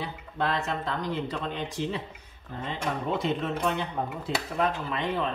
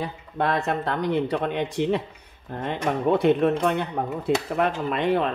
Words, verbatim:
ba trăm tám mươi nghìn cho con E chín này. Đấy, bằng gỗ thịt luôn coi nhá, bằng gỗ thịt các bác máy gọi